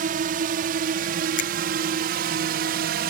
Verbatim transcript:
(no speech)